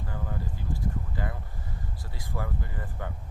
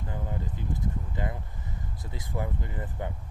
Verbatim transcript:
now allowed it a few minutes to cool down. So this flower's been in there for about